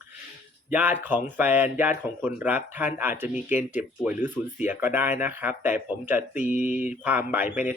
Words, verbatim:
ญาติของแฟนญาติของคนรักท่านอาจจะมีเกณฑ์เจ็บป่วยหรือสูญเสียก็ได้นะครับแต่ผมจะตีความหมายไปใน